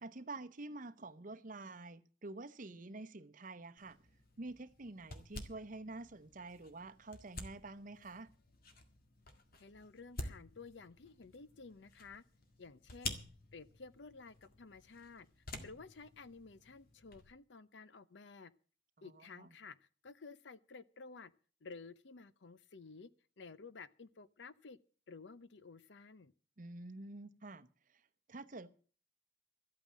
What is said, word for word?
อธิบายที่มาของลวดลายหรือว่าสีในสินไทยอะค่ะมีเทคนิคไหนที่ช่วยให้น่าสนใจหรือว่าเข้าใจง่ายบ้างไหมคะให้เล่าเรื่องผ่านตัวอย่างที่เห็นได้จริงนะคะอย่างเช่นเปรียบเทียบลวดลายกับธรรมชาติหรือว่าใช้แอนิเมชันโชว์ขั้นตอนการออกแบบอ๋ออีกทั้งค่ะก็คือใส่เกร็ดประวัติหรือที่มาของสีในรูปแบบอินโฟกราฟิกหรือว่าวิดีโอสั้น อืมค่ะถ้าเกิด